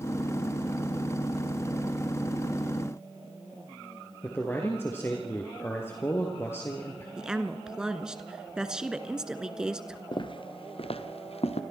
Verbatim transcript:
But the writings of Saint Luke are as full of blessing and... The animal plunged. Bathsheba instantly gazed